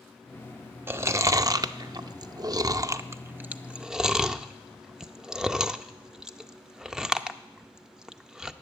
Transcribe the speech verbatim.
(no speech)